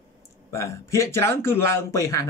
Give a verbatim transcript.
và hiện trạng cứ lang về hàng